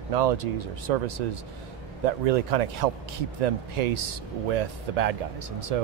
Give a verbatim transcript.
technologies or services that really kind of help keep them pace with the bad guys. And so